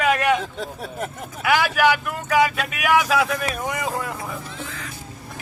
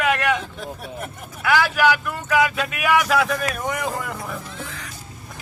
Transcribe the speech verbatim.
ਪੈ ਗਿਆ ਆ ਜਾਦੂ ਕਰ ਛੱਡਿਆ ਸੱਸ ਨੇ ਓਏ ਹੋਏ ਹੋਏ